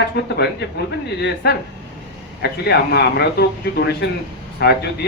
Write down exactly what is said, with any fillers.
কাজ করতে পারেন, যে বলবেন যে স্যার অ্যাকচুয়ালি আমরাও তো কিছু ডোনেশন সাহায্য দিয়ে